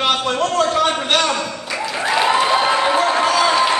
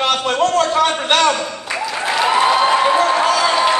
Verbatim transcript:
Crossway. One more time for them.